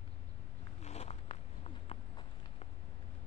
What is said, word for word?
(no speech)